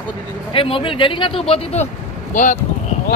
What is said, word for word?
Eh, mobil jadi nggak tuh buat itu? Buat